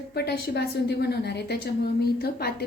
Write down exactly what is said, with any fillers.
झटपट अशी बासुंदी बनवणार आहे, त्याच्यामुळे मी इथं पातेल